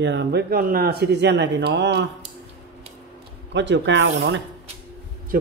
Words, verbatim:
Thì với con Citizen này thì nó có chiều cao của nó này, chiều